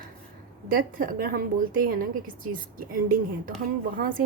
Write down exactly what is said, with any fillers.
death अगर हम बोलते हैं ना कि किस चीज़ की एंडिंग है, तो हम वहाँ से